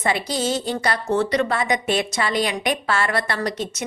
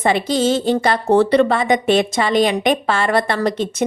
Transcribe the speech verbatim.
సరికి ఇంకా కూతురు బాధ తీర్చాలి అంటే పార్వతమ్మకి ఇచ్చిన